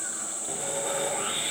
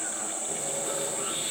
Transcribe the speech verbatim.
(no speech)